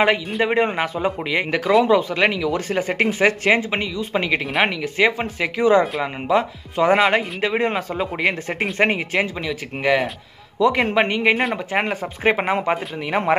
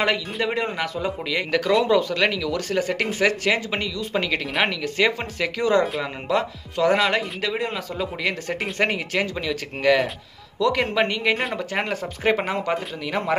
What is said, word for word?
இந்த வீடியோவில் நான் சொல்லக்கூடிய இந்த Chrome browserல நீங்க ஒரு சில செட்டிங்ஸை சேஞ்ச் பண்ணி யூஸ் பண்ணிக்கிட்டீங்கன்னா நீங்க சேஃப் அண்ட் செக்யூரா இருக்கலாம் நண்பா. ஸோ அதனால இந்த வீடியோவில் நான் சொல்லக்கூடிய இந்த செட்டிங்ஸை நீங்க சேஞ்ச் பண்ணி வச்சுக்கோங்க. ஓகே நண்பா, நீங்க இன்னும் நம்ம சேனலை சப்ஸ்கிரைப் பண்ணாம பார்த்துட்டு இருந்தீங்கன்னா